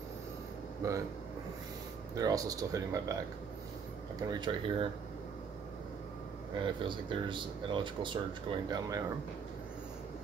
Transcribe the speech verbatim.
but they're also still hitting my back. I can reach right here, and it feels like there's an electrical surge going down my arm.